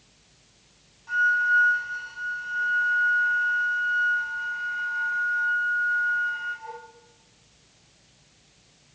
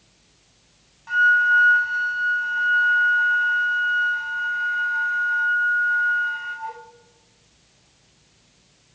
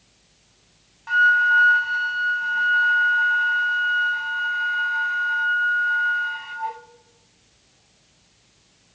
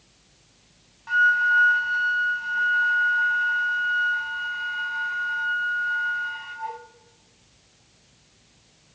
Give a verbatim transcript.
(no speech)